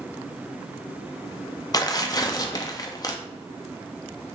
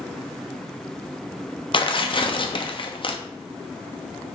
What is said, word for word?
(no speech)